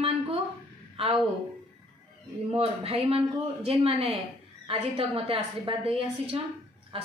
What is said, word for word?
मान को आओ मोर भाई मान को जेन माने आज तक मते आशीर्वाद दे आसी छन आ